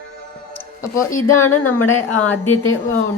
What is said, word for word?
അപ്പോൾ ഇതാണ് നമ്മുടെ ആദ്യത്തെ